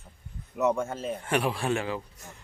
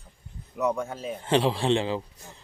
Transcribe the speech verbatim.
รอบ่ทันแล้วรอบ่ทันแล้วครับ